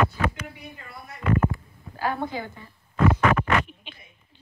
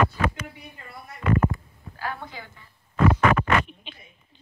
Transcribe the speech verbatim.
She's gonna be in here all night with you. I'm okay with that.